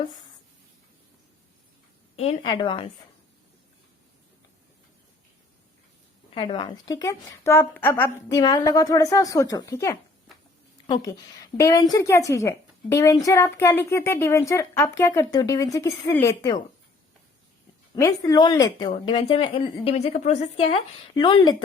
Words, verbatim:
In advance advance ठीक है। तो आप अब आप दिमाग लगाओ थोड़ा सा, सोचो, ठीक है। ओके, डिवेंचर क्या चीज है? डिवेंचर आप क्या लिखते हैं? डिवेंचर आप क्या करते हो? डिवेंचर किसी से लेते हो, मीन्स लोन लेते हो। डिवेंचर में डिवेंचर का प्रोसेस क्या है? लोन लेते हो।